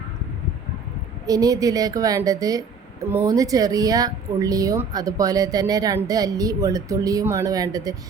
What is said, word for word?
ഇനി ഇതിലേക്ക് വേണ്ടത് മൂന്ന് ചെറിയ ഉള്ളിയും അതുപോലെ തന്നെ രണ്ട് അല്ലി വെളുത്തുള്ളിയുമാണ് വേണ്ടത്.